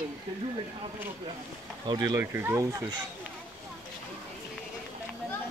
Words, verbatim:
How do you like your goldfish?